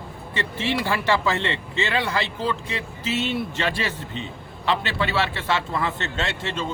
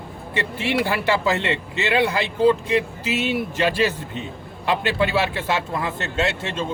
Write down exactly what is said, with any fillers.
कि तीन घंटा पहले केरल हाईकोर्ट के तीन जजेस भी अपने परिवार के साथ वहां से गए थे जो